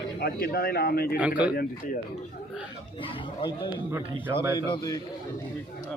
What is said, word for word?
ਅੱਜ ਕਿੱਦਾਂ ਦੇ ਨਾਮ ਨੇ ਜਿਹੜੇ ਖਿਡਾਰੀਆਂ ਨੂੰ ਦਿੱਤੇ ਜਾ ਰਹੇ? ਅੱਜ ਤਾਂ ਠੀਕ ਆ। ਮੈਂ ਤਾਂ